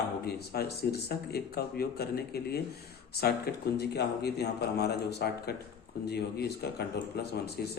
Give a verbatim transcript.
होगी। शीर्षक एक का उपयोग करने के लिए शॉर्टकट कुंजी क्या होगी, तो यहाँ पर हमारा जो शॉर्टकट कुंजी होगी इसका कंट्रोल प्लस वन शीर्षक